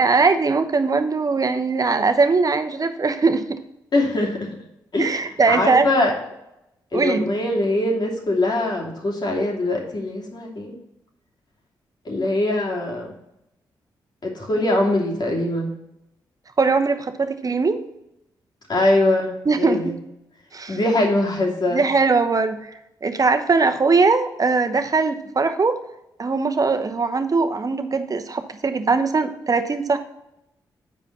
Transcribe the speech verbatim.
عادي ممكن برضو يعني على اسامينا عادي مش هتفرق. يعني انت عارفة عارف. قولي. الأغنية اللي هي الناس كلها بتخش عليها دلوقتي اللي هي اسمها ايه، اللي هي ادخلي عمري تقريبا. خلي عمري بخطوتك اليمين. ايوه هي دي، دي حلوة دي حاسة. حلوة برضه. انت عارفة انا اخويا آه، دخل في فرحه. هو ما شاء الله هو عنده عنده بجد اصحاب كتير جدا، عنده مثلا ثلاثين صح.